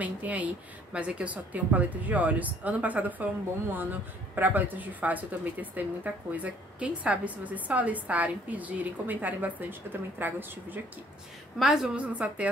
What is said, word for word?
Tem aí, mas aqui eu só tenho paleta de olhos. Ano passado foi um bom ano para paletas de face, eu também testei muita coisa. Quem sabe, se vocês só listarem, pedirem, comentarem bastante, eu também trago esse vídeo aqui. Mas vamos nos até